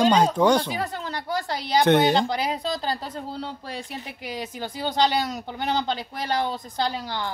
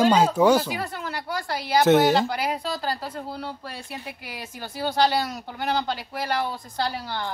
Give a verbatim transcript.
más y todo eso. Los hijos son una cosa y ya sí. pues la pareja es otra, entonces uno pues siente que si los hijos salen, por lo menos van para la escuela o se salen a